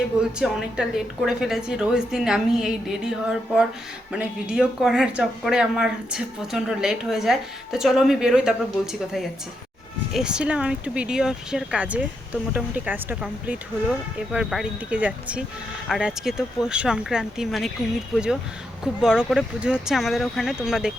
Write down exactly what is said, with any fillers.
বলছি অনেকটা লেট করে ফেলেছি। রোজ দিন আমি এই দেরি হওয়ার পর মানে ভিডিও করার চক্করে আমার হচ্ছে প্রচণ্ড লেট হয়ে যায়। তো চলো আমি বেরোই, তারপর বলছি কোথায় যাচ্ছি। এসছিলাম আমি একটু বিডিও অফিসের কাজে, তো মোটামুটি কাজটা কমপ্লিট হলো, এবার বাড়ির দিকে যাচ্ছি। আর আজকে তো পৌষ সংক্রান্তি মানে কুমির পুজো, খুব বড় করে পুজো হচ্ছে আমাদের ওখানে, তোমরা দেখ